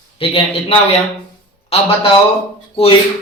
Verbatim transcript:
ठीक है, इतना हो गया। अब बताओ कोई